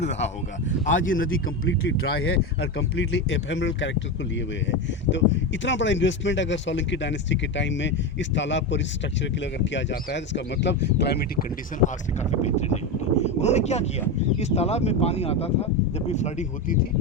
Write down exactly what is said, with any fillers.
रहा होगा। आज ये नदी कम्प्लीटली ड्राई है और कम्प्लीटली एफेमरल कैरेक्टर को लिए हुए है। तो इतना बड़ा इन्वेस्टमेंट अगर सोलंकी डायनेस्टी के टाइम में इस तालाब को इस स्ट्रक्चर के लिए अगर किया जाता है, इसका मतलब क्लाइमेटिक कंडीशन आज से काफ़ी बेहतरीन नहीं होगी। उन्होंने क्या किया, इस तालाब में पानी आता था जब भी फ्लडिंग होती थी